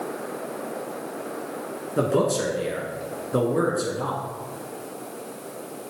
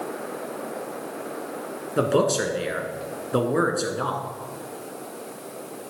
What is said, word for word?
The books are there, the words are not.